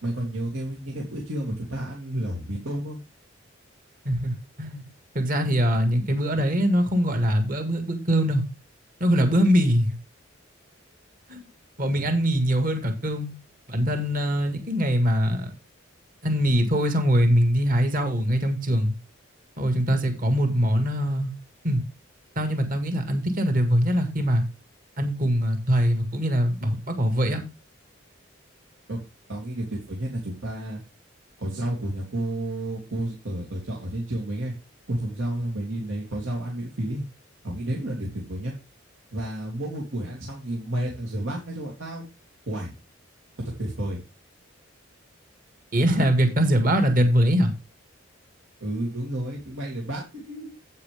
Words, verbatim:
Mày còn nhớ cái những cái bữa trưa mà chúng ta ăn lẩu mì tôm không? Thực ra thì ờ, những cái bữa đấy nó không gọi là bữa bữa bữa cơm đâu, nó gọi là bữa mì. Bọn mình ăn mì nhiều hơn cả cơm. Bản thân ờ, những cái ngày mà ăn mì thôi, xong rồi mình đi hái rau ở ngay trong trường, thôi chúng ta sẽ có một món ờ, ừm, tao nhưng mà tao nghĩ là ăn thích nhất là tuyệt vời nhất là khi mà ăn cùng ờ, thầy và cũng như là bảo, bác bảo vệ á. Đâu, tao nghĩ điều tuyệt vời nhất là chúng ta có rau của nhà cô cô ở ở trọ ở trên trường mấy ngày. Cô trồng rau mày đi đấy có rau ăn miễn phí. Tao nghĩ đấy cũng là điều tuyệt vời nhất. Và mỗi một buổi ăn xong thì mày lại rửa bátให้cho bọn tao. Uầy, thật tuyệt vời. Ý là việc tao rửa bát là tuyệt vời ấy hả? Ừ đúng rồi, chúng mày rửa bát